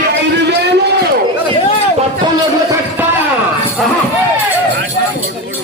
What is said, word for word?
ఐదు వేలు పట్టణంలో కట్ట